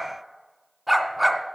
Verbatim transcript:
(no speech)